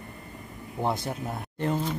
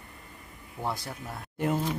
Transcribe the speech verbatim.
washer na yung